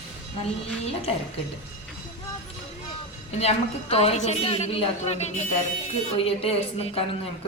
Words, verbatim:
നല്ല തിരക്കുണ്ട്. നമുക്ക് തോനെ ദിവസം ലീവില്ലാത്തതുകൊണ്ട് തിരക്ക് ഒയ്യട്ടെ വിചാരിച്ച് നിൽക്കാനൊന്നും നമുക്ക്